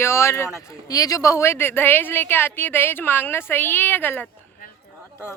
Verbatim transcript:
और ये जो बहुएं दहेज लेके आती है, दहेज मांगना सही है या गलत? तो